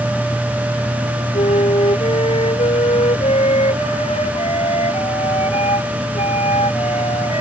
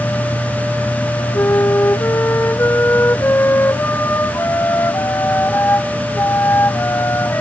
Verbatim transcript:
(no speech)